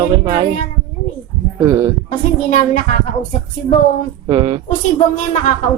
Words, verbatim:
Okay ba? Mm. Kasi hindi namin nakakausap si Bong. Mm. Kung si Bong ay makakausap